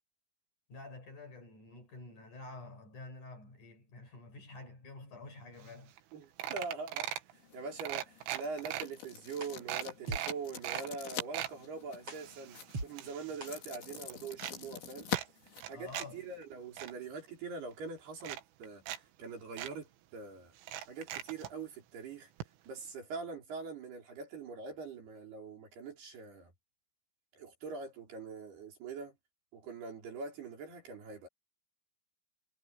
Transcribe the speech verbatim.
لا ده كده كان ممكن هنلعب قضيها، هنلعب ايه يعني مفيش حاجة كده، ما اخترعوش حاجة فعلا. يا باشا لا لا لا تلفزيون ولا تليفون ولا ولا كهرباء اساسا. شوف من زماننا دلوقتي قاعدين على ضوء الشموع، فاهم؟ حاجات اه كتيرة، لو سيناريوهات كتيرة لو كانت حصلت آه، كانت غيرت آه، حاجات كتير قوي في التاريخ. بس فعلا فعلا من الحاجات المرعبة اللي ما لو ما كانتش آه، اخترعت، وكان آه، اسمه ايه ده، وكنا دلوقتي من غيرها كان هيبقى